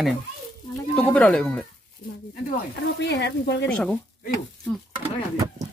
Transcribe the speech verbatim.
Nih. Tuku piro lek wong lek? Nanti wong. Arep piye? Arep pol kene. Terus aku. Ayo.